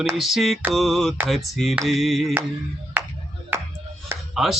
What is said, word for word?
নিশি কোথায় ছিলে?